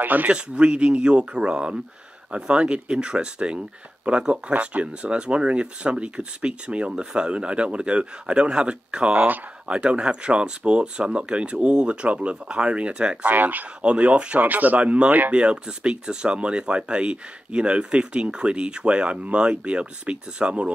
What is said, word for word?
I'm just reading your Quran. I find it interesting, but I've got questions, and I was wondering if somebody could speak to me on the phone. I don't want to go, I don't have a car, I don't have transport, so I'm not going to all the trouble of hiring a taxi on the off chance that I might be able to speak to someone if I pay, you know, fifteen quid each way. I might be able to speak to someone, or